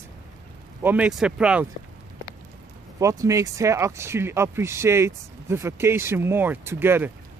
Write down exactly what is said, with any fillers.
What makes her proud? What makes her actually appreciate the vacation more together?